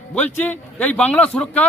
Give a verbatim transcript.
বলছি এই বাংলা সুরক্ষা